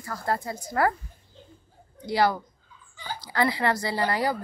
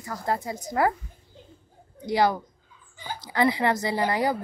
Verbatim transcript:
ተኸታተልትና ያው أنا حنا بزلنا يوم